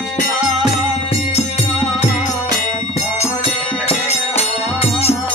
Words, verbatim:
(no speech)